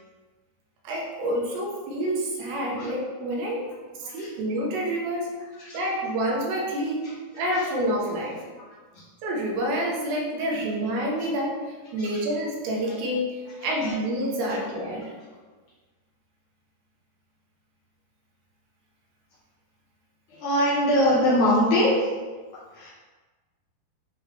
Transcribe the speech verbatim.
I also feel sad like when I see polluted rivers that once were clean and full of life. So rivers like they remind me that nature is delicate and needs our care. And uh, the mountain,